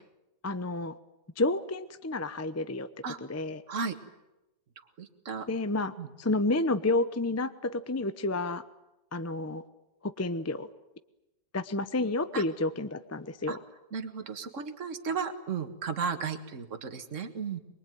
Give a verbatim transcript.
あの、条件付きなら入れるよってこあ、とで、はい。どういったで、まあ、うん。その目の病気になった時にうちは、あの、保険料い出しませんよってあ、いう条件だったんですあ、よ。なるほど、そこに関しては、うん、カバー外ということですね。うん。